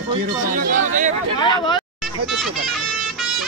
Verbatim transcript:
ये रुपया